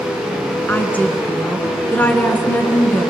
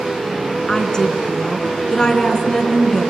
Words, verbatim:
I did feel that I'd asked nothing more.